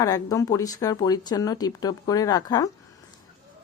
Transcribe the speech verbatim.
আর একদম পরিষ্কার পরিচ্ছন্ন টিপটপ করে রাখা।